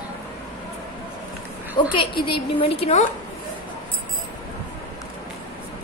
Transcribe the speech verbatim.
Okay, இதை இப்படி மடிக்கணும்.